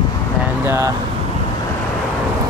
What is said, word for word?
And uh,